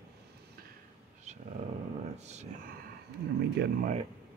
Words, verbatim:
So let's see. Let me get my